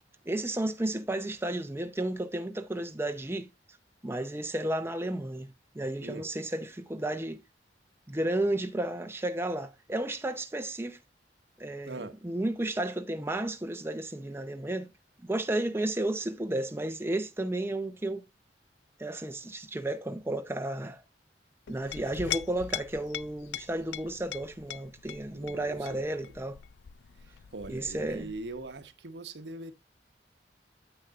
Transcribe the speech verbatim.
Esses são os principais estádios mesmo. Tem um que eu tenho muita curiosidade de ir, mas esse é lá na Alemanha. E aí eu já não sei se a dificuldade grande para chegar lá. É um estádio específico. É, Ah, o único estádio que eu tenho mais curiosidade assim, de ir na Alemanha. Gostaria de conhecer outros se pudesse, mas esse também é um que eu. É assim, se tiver como colocar na viagem, eu vou colocar, que é o estádio do Borussia Dortmund, lá, que tem a muralha amarela e tal. olha, Esse é. e eu acho que você deve